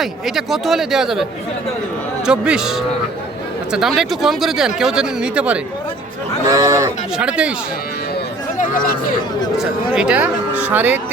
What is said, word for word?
এটা কত হলে দেওয়া যাবে? চব্বিশ। আচ্ছা, দামটা একটু কম করে দেন, কেউ যেন নিতে পারে। সাড়ে তেইশ। আচ্ছা, এটা সাড়ে